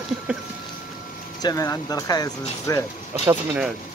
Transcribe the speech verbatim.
الثمن عند رخيص بزاف، رخص من هذا.